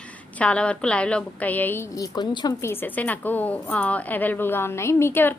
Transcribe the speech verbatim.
చాలా వరకు లైవ్లో బుక్ అయ్యాయి. ఈ కొంచెం పీసెసే నాకు అవైలబుల్గా ఉన్నాయి. మీకు ఎవరికి